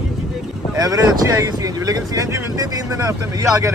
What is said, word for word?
Average अच्छी आएगी CNG, लेकिन सीएनजी मिलती है तीन दिन हफ्ते में। ये आ गया